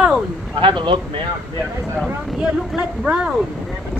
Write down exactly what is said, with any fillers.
Brown. I have a look now. Yeah, uh, yeah, look like brown.